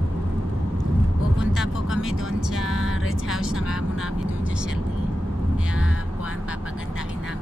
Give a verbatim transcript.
Pupunta po kami doon sa rest house ng amo namin doon sa Shelby. Kaya po ang papagandahin namin.